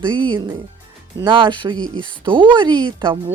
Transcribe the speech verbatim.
нашої історії та